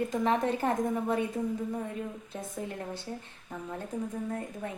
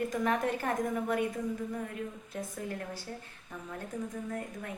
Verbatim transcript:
തിന്നാത്തവർക്ക് അത് തിന്നുമ്പോൾ ഇത് തിന്നുന്ന ഒരു രസമില്ലല്ലോ. പക്ഷെ നമ്മളെ തിന്ന് തിന്ന് ഇത്